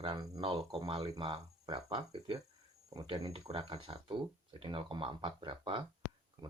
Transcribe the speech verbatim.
dengan nol koma lima berapa gitu ya, kemudian ini dikurangkan satu jadi nol koma empat berapa, kemudian